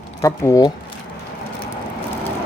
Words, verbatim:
ครับปู